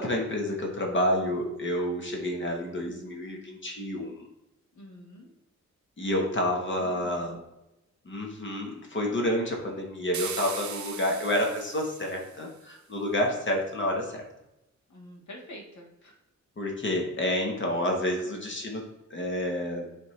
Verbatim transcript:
Na empresa que eu trabalho, eu cheguei nela em dois mil e vinte e um. E eu estava uhum. Foi durante a pandemia, eu estava no lugar eu era a pessoa certa, no lugar certo, na hora certa. Hum, perfeito. Porque é, então, às vezes o destino, eh